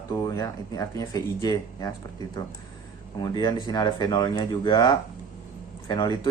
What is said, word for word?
satu ya, ini artinya V I J ya, seperti itu. Kemudian di sini ada fenolnya juga. Fenol itu